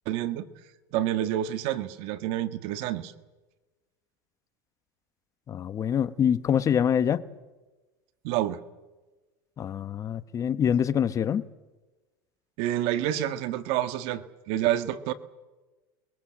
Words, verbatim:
saliendo, también le llevo seis años, ella tiene veintitrés años. Ah, bueno. ¿Y cómo se llama ella? Laura, Ah, qué bien. ¿Y dónde se conocieron? en la iglesia haciendo el trabajo social, ella es doctora.